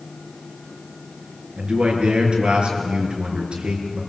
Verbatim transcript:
And do I dare to ask you to undertake